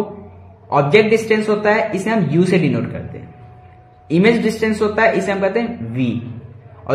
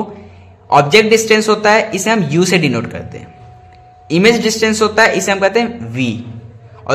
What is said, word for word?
Object distance होता है, इसे हम यू से डिनोट करते हैं। इमेज डिस्टेंस होता है, इसे हम कहते हैं वी।